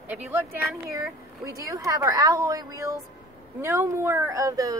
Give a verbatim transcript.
If you look down here, we do have our alloy wheels. No more of those